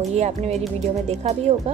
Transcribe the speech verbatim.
ये आपने मेरी वीडियो में देखा भी होगा।